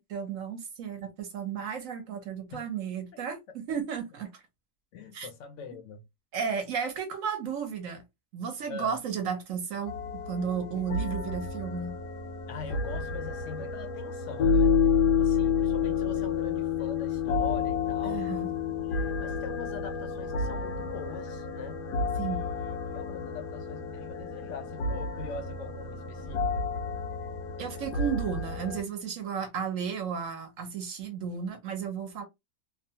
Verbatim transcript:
Eu não ser a pessoa mais Harry Potter do planeta. Tô sabendo. É, e aí eu fiquei com uma dúvida. Você Ah, gosta de adaptação quando o livro vira filme? ah, eu gosto, mas é sempre aquela tensão, né? Assim, principalmente se você é um grande fã da história e tal. Aham, É, mas tem algumas adaptações que são muito boas, né? sim. E, e algumas adaptações que deixam a desejar. Você ficou curiosa com alguma em específico? Eu fiquei com Duna. Eu não sei se você chegou a a ler ou a assistir Duna, mas eu vou falar.